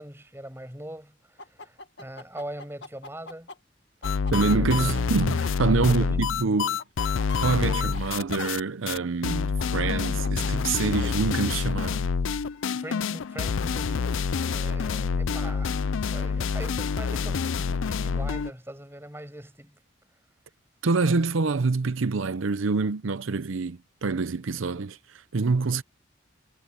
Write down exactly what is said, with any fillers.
era mais novo, uh, How I Met Your Mother. Também nunca ah, não, tipo How I Met Your Mother, um, Friends, esse tipo de séries nunca me chamaram. Friends, Friends, é pá, é mais Blinders, estás a ver? É mais desse tipo. Toda a gente falava de Peaky Blinders e eu lembro que na altura vi bem dois episódios, mas não me consegui